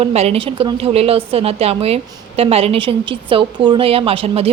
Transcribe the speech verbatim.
पण मॅरिनेशन करून ठेवलेलं असतं ना, त्यामुळे त्या मॅरिनेशनची चव पूर्ण या माशांमध्ये